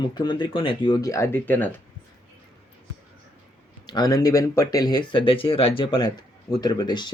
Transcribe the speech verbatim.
मुख्यमंत्री कोण आहेत? योगी आदित्यनाथ. आनंदीबेन पटेल हे सध्याचे राज्यपाल आहेत उत्तर प्रदेशचे.